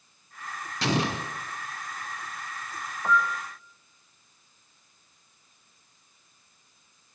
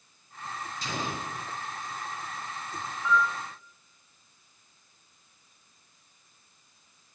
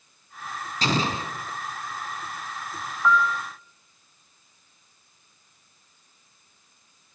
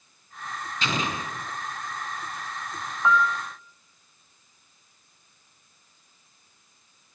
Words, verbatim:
(no speech)